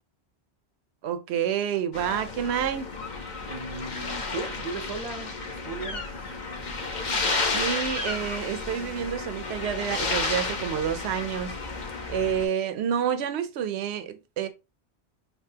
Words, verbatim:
Ok, va, ¿quién hay? ¿Tú? ¿Vives sola? ¿Estudias? Sí, eh, estoy viviendo solita ya de- desde hace como dos años. Eh, no, ya no estudié. Eh,